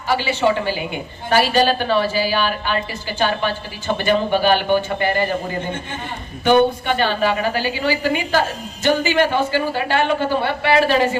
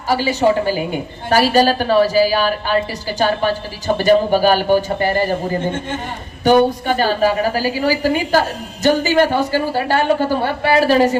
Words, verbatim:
अगले शॉट में लेंगे ताकि गलत ना हो जाए यार, आर्टिस्ट का चार पांच कदी छप जामू बगाल पाओ छपा रह जा पूरे दिन, तो उसका ध्यान रखना था। लेकिन वो इतनी जल्दी में था उसके डायलॉग खत्म हुआ पैर देने से